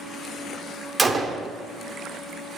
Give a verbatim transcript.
(no speech)